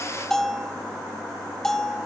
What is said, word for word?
(no speech)